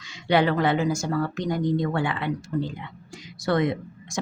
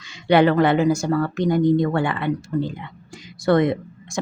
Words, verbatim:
lalong-lalo na sa mga pinaniniwalaan po nila. So, sa